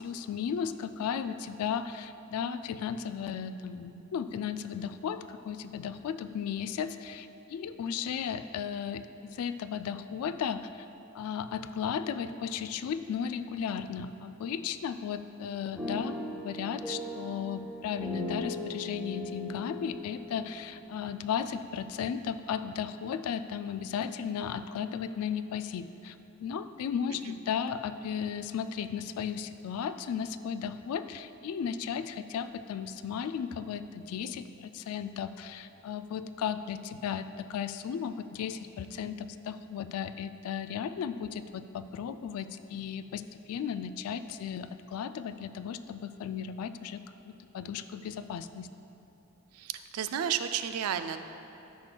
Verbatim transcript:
плюс-минус, какая у тебя, да, финансовая, там, ну, финансовый доход, какой у тебя доход в месяц, и уже э, из этого дохода а, откладывать по чуть-чуть, но регулярно. Обычно вот, э, да, говорят, что правильное, да, распоряжение деньгами это а, двадцать процентов от дохода там обязательно откладывать на депозит. Но ты можешь, да, опе- смотреть на свою ситуацию, на свой доход и начать хотя бы там с маленького, это десять процентов. А Вот как для тебя такая сумма, вот десять процентов с дохода, это реально будет вот попробовать и постепенно начать э, откладывать для того, чтобы формировать уже какую-то подушку безопасности? Ты знаешь, очень реально.